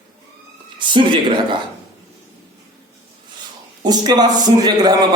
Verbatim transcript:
सूर्य ग्रह का। उसके बाद सूर्य ग्रह में